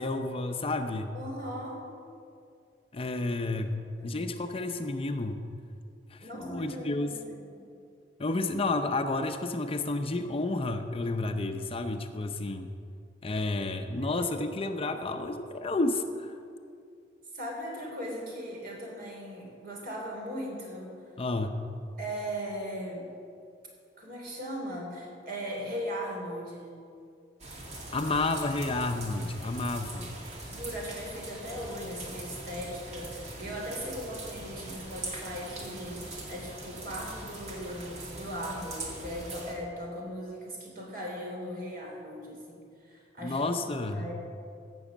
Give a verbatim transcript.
Elva, sabe? É, gente, qual que era esse menino? Pelo Nossa, amor de lembro Deus. dele. Eu preciso... Não, agora é tipo assim, uma questão de honra eu lembrar dele, sabe? Tipo assim. É... Nossa, eu tenho que lembrar, pelo amor de Deus. Sabe outra coisa que eu também gostava muito? Ah, É... Como é que chama? É, Rei Arnold. amava Rei Arnold, amava. Juro, acho perfeito até hoje, assim, a estética. Eu até sei que eu postei no Spotify que é tipo o quarto do, do Arnold, que é, to- é, toca músicas que tocariam no Rei Arnold, assim. Acho Nossa, incrível.